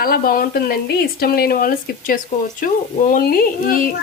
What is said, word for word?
చాలా బాగుంటుందండి. ఇష్టం లేని వాళ్ళు స్కిప్ చేసుకోవచ్చు. ఓన్లీ ఈ